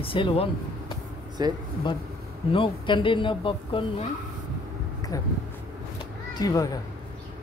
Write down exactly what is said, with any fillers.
Sell one. Sell? But no candy, no popcorn, no crap. Tea burger.